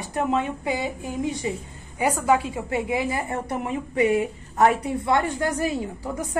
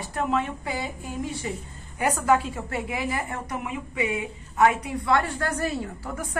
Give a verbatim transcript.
tamanho P M G. Essa daqui que eu peguei, né, é o tamanho P. Aí tem vários desenhos, toda